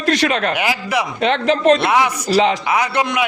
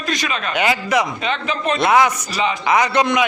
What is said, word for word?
পঁয়ত্রিশশো টাকা একদম একদম লাস্ট আর কম নাই।